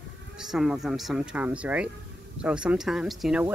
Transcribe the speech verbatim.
some of them sometimes, right? So sometimes, you know what?